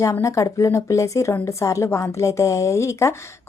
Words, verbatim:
జామున కడుపులో నొప్పులేసి రెండు సార్లు వాంతులు అయితే అయ్యాయి. ఇక